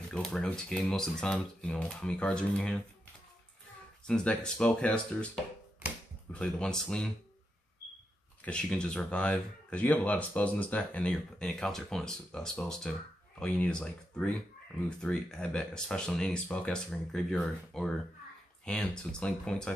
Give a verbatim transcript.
Go for an O T K most of the time. You know, how many cards are in your hand. Since deck of Spellcasters, we play the one Selene. Because she can just revive. Because you have a lot of spells in this deck, and then your and it counts your opponent's uh, spells too. All you need is like three. Remove three, add back a special in any spellcaster from your graveyard or hand to its link point type.